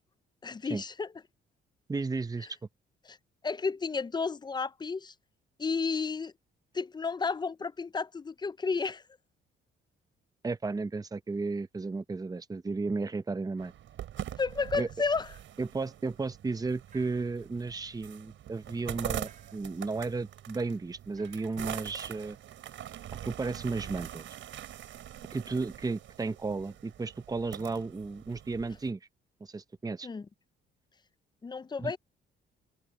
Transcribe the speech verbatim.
Diz. Diz, diz, diz, desculpa. É que eu tinha doze lápis e tipo, não davam para pintar tudo o que eu queria. É pá, nem pensar que eu ia fazer uma coisa destas, iria me irritar ainda mais. Foi o que aconteceu. Eu, eu, posso, eu posso dizer que na China havia uma, não era bem visto, mas havia umas, que parece umas mantas, que, tu, que, que tem cola, e depois tu colas lá o, uns diamantezinhos, não sei se tu conheces. Hum. Não estou bem.